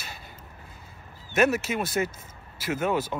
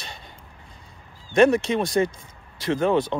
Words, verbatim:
Then the king would say to those on